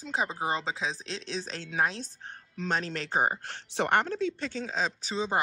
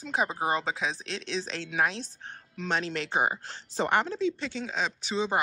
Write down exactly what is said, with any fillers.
some CoverGirl because it is a nice money maker. So I'm going to be picking up two of our